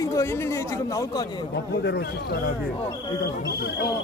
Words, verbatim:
이거 일일이 지금 나올 거 아니에요. 마포대로 십사라기. 어.